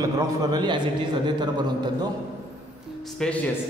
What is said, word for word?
Ground ಫ್ಲೋರಲ್ಲಿ as it is ಅದೇ ಥರ ಬರುವಂಥದ್ದು. ಸ್ಪೇಷಿಯಸ್